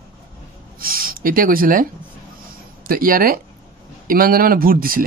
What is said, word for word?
এতিয়া কৈছিলে তো ইয়াৰে ইমান জনে মানে ভোট দিছিলে